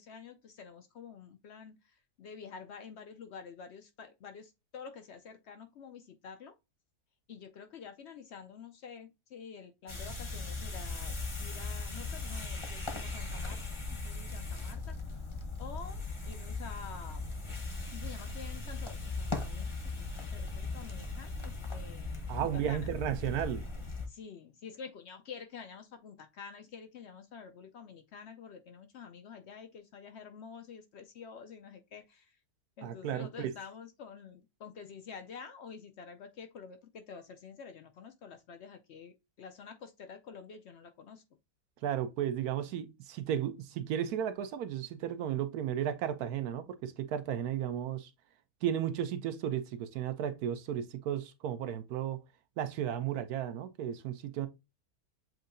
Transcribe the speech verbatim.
Este año pues tenemos como un plan de viajar en varios lugares, varios, varios, todo lo que sea cercano, como visitarlo. Y yo creo que ya finalizando, no sé si el plan de vacaciones será ir a, no sé, no, Santa Marta, Santa Marta, o irnos a, ¿cómo se llama aquí en Santo Domingo? Ah, un viaje internacional. Sí, sí, es que mi cuñado quiere que vayamos para Punta Cana, y quiere que vayamos para la República Dominicana, porque tiene muchos amigos allá y que eso allá es hermoso y es precioso y no sé qué. Entonces ah, claro, nosotros pues. estábamos con, con que si sea allá o visitar algo aquí de Colombia, porque te voy a ser sincera, yo no conozco las playas aquí, la zona costera de Colombia yo no la conozco. Claro, pues digamos, si, si, te, si quieres ir a la costa, pues yo sí te recomiendo primero ir a Cartagena, ¿no? Porque es que Cartagena, digamos, tiene muchos sitios turísticos, tiene atractivos turísticos como por ejemplo la ciudad amurallada, ¿no? Que es un sitio